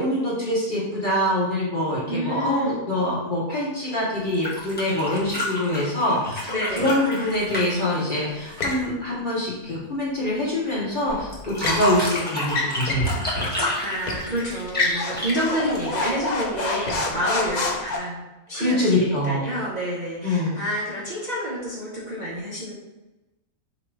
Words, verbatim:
"오늘 너 드레스 예쁘다. 오늘 뭐 이렇게 뭐 어 음. 너 뭐 팔찌가 되게 예쁘네." 뭐 이런 식으로 해서 네. 그런 부분에 대해서 이제 한 한 번씩 그 코멘트를 해 주면서 또 다가올 수 있는 부분이 굉장히 많죠. 아 그렇죠. 뭔가 긍정적인 얘기를 해 주는 게 마음을 다 실을 그렇죠, 수 그쵸. 있으니깐요. 네네. 음. 아 그런 칭찬을 또 small talk을 많이 하시는